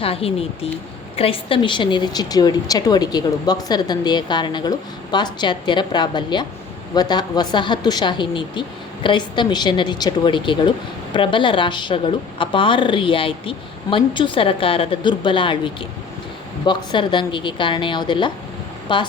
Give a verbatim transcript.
ಶಾಹಿ ನೀತಿ, ಕ್ರೈಸ್ತ ಮಿಷನರಿ ಚಟುವಟಿ ಚಟುವಟಿಕೆಗಳು, ಬಾಕ್ಸರ್ ದಂಧೆಯ ಕಾರಣಗಳು, ಪಾಶ್ಚಾತ್ಯರ ಪ್ರಾಬಲ್ಯ, ವತ ವಸಾಹತುಶಾಹಿ ನೀತಿ, ಕ್ರೈಸ್ತ ಮಿಷನರಿ ಚಟುವಟಿಕೆಗಳು, ಪ್ರಬಲ ರಾಷ್ಟ್ರಗಳು, ಅಪಾರ ರಿಯಾಯಿತಿ, ಮಂಚು ಸರಕಾರದ ದುರ್ಬಲ ಆಳ್ವಿಕೆ. ಬಾಕ್ಸರ್ ದಂಗೆಗೆ ಕಾರಣ ಯಾವುದೆಲ್ಲ? ಪಾಸ್